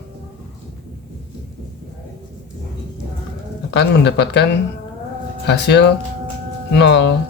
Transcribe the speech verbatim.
akan mendapatkan hasil nol.